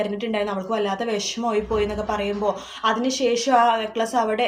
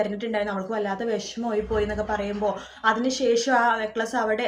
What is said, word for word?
പറഞ്ഞിട്ടുണ്ടായിരുന്നു അവൾക്ക് വല്ലാത്ത വിഷമമായി പോയി എന്നൊക്കെ പറയുമ്പോൾ അതിനുശേഷം ആ നെക്ലസ് അവിടെ